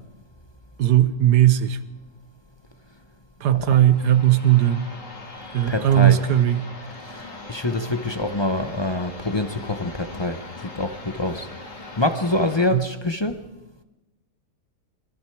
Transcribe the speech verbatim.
So mäßig. Pad Thai, Erdnussnudeln, äh, Ananas Curry. Ich will das wirklich auch mal äh, probieren zu kochen, Pad Thai. Sieht auch gut aus. Magst du so asiatische Küche?